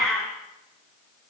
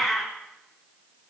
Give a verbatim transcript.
(no speech)